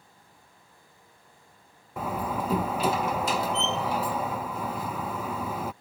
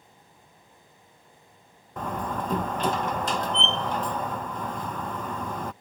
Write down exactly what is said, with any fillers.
(no speech)